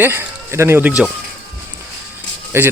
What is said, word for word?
এটা নিয়ে ওদিক যাও। এই যে